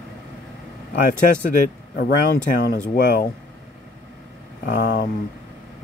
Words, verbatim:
I've tested it around town as well. Um,